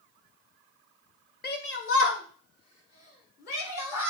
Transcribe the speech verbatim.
Leave me alone! Leave me alone!